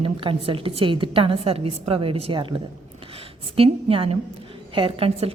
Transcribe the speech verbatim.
Consult ചെയ്തിട്ടാണ് service provide ചെയ്യാറുള്ളത്. Skin ഞാനും ഹെയർ കൺസൾട്ട്